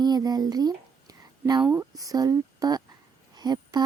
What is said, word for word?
ಅದಲ್ರಿ ನಾವು ಸ್ವಲ್ಪ ಹೆಪ್ಪ